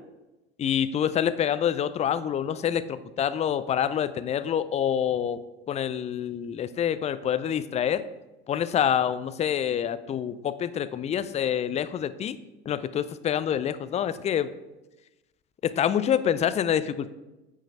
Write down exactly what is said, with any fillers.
y tú estarle pegando desde otro ángulo, no sé, electrocutarlo, pararlo, detenerlo, o con el, este, con el poder de distraer, pones a, no sé, a tu copia, entre comillas, eh, lejos de ti, en lo que tú estás pegando de lejos, ¿no? Es que está mucho de pensarse en la dificultad.